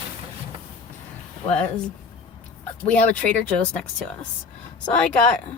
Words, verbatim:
was we have a Trader Joe's next to us. So I got